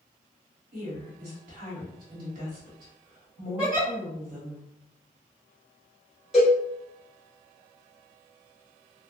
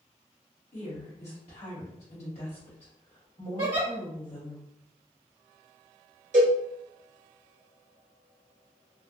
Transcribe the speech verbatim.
Fear is a tyrant and a despot, more terrible than